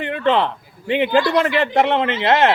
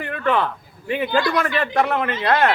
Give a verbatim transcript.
நீங்க கெட்டு போன கேக் தரலாமா நீங்க?